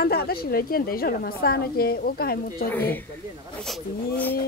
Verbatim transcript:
anh ta đó chỉ lấy tiền để cho là mà sao nó chơi ô cái một chỗ gì